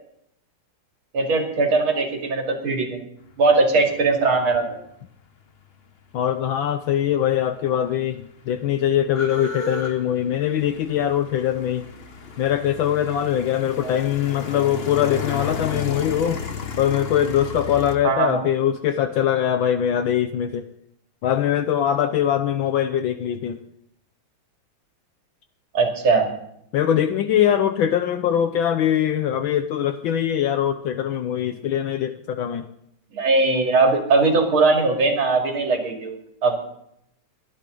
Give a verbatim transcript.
Theatre theatre में देखी थी मैंने तो थ्री डी में। बहुत अच्छा एक्सपीरियंस रहा मेरा। और तो हाँ सही है भाई, आपकी बात भी देखनी चाहिए कभी कभी थिएटर में भी मूवी। मैंने भी देखी थी यार वो थिएटर में ही। मेरा कैसा हो गया तो मालूम है क्या, मेरे को टाइम मतलब वो पूरा देखने वाला था मैं मूवी वो, और मेरे को एक दोस्त का कॉल आ गया था, फिर हाँ उसके साथ चला गया भाई मैं आधे ही इसमें से। बाद में मैं तो आधा फिर बाद में मोबाइल पे देख ली फिर। अच्छा। मेरे को देखने की यार वो थिएटर में, पर वो क्या अभी अभी तो रखी नहीं है यार वो थिएटर में मूवी, इसके लिए नहीं देख सका मैं। नहीं, अभी अभी तो पुरानी हो गई ना, अभी नहीं लगेगी अब।